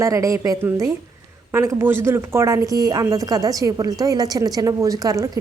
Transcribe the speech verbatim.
Ready అయిపోతుంది. మనకి బూజు దులుపుకోవడానికి అందదు కదా చీపుర్లతో, ఇలా చిన్న చిన్న బూజు కర్రలు